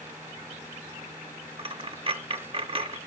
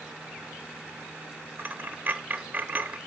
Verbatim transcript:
(no speech)